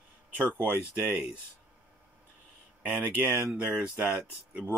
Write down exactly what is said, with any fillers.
turquoise days. And again, there's that